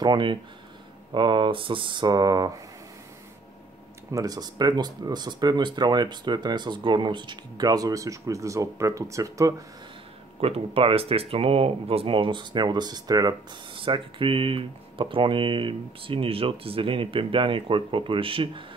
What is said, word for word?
електрони а, с, а, нали, с, предно, с предно изстрелване пистолета, не с горно, всички газове, всичко излиза отпред от цевта, което го прави естествено възможно с него да се стрелят всякакви патрони, сини, жълти, зелени, пембяни, кой каквото реши.